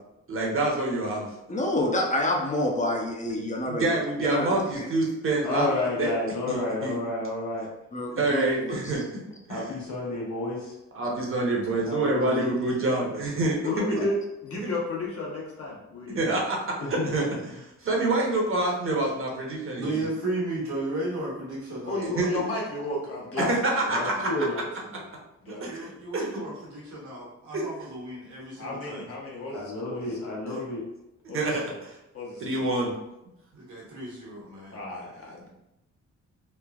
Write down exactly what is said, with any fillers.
Like that's all you have? No, that I have more, but you're not ready. Yeah, the amount you still spend. Alright, guys. Alright, alright, alright. Alright. Happy Sunday, boys. Happy Sunday, boys. So everybody will go jump. Give your prediction next time. Femi, why you don't ask me about my prediction? No, you free me, Joe. You already know my prediction. Oh, you your mic, you walk. I'm glad. You already know my prediction now. I'm not going to win every single time. How many? What is it? I love it. I love it. three one. This guy three zero, man. Ah.